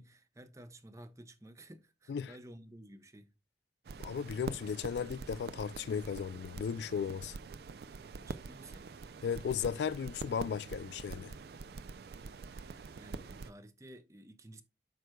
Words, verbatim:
Her tartışmada haklı çıkmak sadece onlara özgü bir şey. Ama biliyor musun geçenlerde ilk defa tartışmayı kazandım. Böyle bir şey olamaz. Ciddi misin? Evet, o zafer duygusu bambaşkaymış yani. Yani tarihte e, ikinci